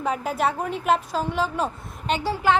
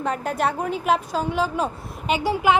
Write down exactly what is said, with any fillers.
বাড্ডা জাগরণী club সংলগ্ন একদম club